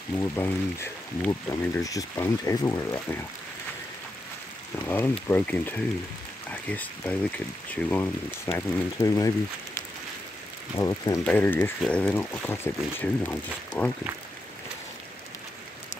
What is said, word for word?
More bones, more, I mean, there's just bones everywhere right now. A lot of them's broken too. I guess Bailey could chew on them and snap them in two, maybe. I looked at them better yesterday. They don't look like they've been chewed on, just broken.